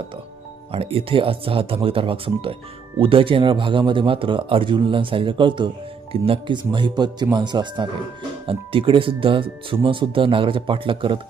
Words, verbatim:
आणि इथे आजचा हा धमकदार भाग संपतोय. उद्याच्या येणाऱ्या भागामध्ये मात्र अर्जुनला सानीला कळतं की नक्कीच महिपतची माणसं असणार आहे आणि तिकडे सुद्धा सुमन सुद्धा नागराच्या पाठलाग करत